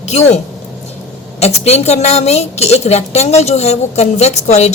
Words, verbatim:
क्यों एक्सप्लेन करना है हमें कि एक रेक्टेंगल जो है वो कन्वेक्स कॉरिडोर